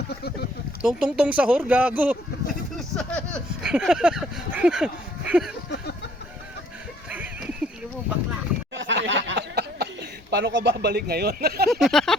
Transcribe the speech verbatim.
Tung tung tung sahur gago. Paano ka babalik ngayon?